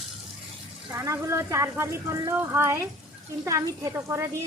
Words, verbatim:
দানাগুলো চার ফালি করলেও হয়, কিন্তু আমি থেতো করে দিয়ে